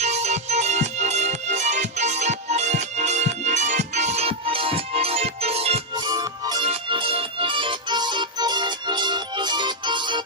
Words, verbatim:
(no speech)